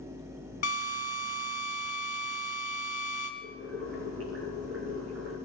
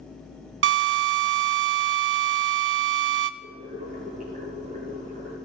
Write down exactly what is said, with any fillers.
(no speech)